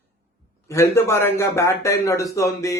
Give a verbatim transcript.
health పరంగా bad time నడుస్తోంది,